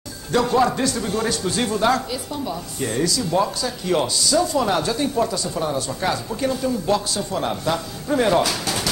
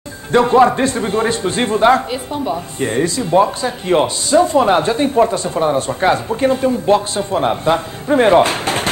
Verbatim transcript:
Delcor, distribuidor exclusivo da Spam Box. Que é esse box aqui, ó, sanfonado. Já tem porta sanfonada na sua casa? Por que não tem um box sanfonado, tá? Primeiro, ó,